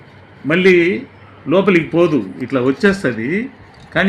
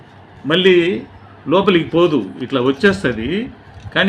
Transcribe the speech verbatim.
మళ్ళీ లోపలికి పోదు, ఇట్లా వచ్చేస్తుంది. కానీ